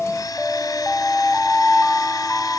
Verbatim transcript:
(no speech)